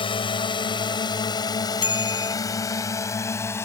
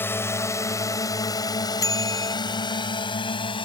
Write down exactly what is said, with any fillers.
(no speech)